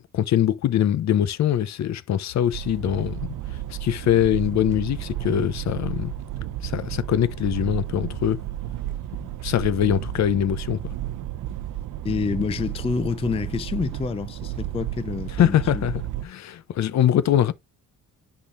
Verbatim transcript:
contiennent beaucoup d'ém- d'émotions et c'est, je pense ça aussi dans ce qui fait une bonne musique, c'est que ça, ça, ça connecte les humains un peu entre eux. Ça réveille en tout cas une émotion, quoi. Et moi, je vais te re- retourner la question. Et toi, alors, ce serait quoi? Quelle, quelle émotion? On me retournera.